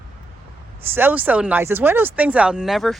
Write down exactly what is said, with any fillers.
So, so nice. It's one of those things I'll never